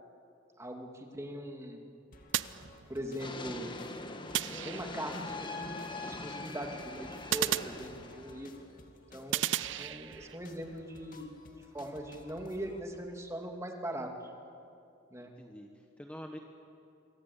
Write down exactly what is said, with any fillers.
algo que tem um, por exemplo, tem uma carta, uma possibilidade de uma editora, por exemplo, de um livro. Então, esse é um exemplo de, de formas de não ir necessariamente só no mais barato, né? Entendi. Então, normalmente